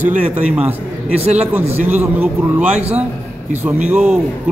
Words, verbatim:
de Traimas. Esa es la condición de su amigo Cruz Loaiza y su amigo